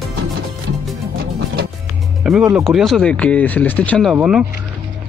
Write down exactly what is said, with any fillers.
Amigos, lo curioso de que se le esté echando abono